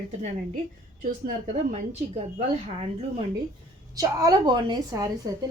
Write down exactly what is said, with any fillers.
పెడుతున్నానండి. చూస్తున్నారు కదా, మంచి గద్వాల్ హ్యాండ్లూమ్ అండి, చాలా బాగున్నాయి శారీస్ అయితే.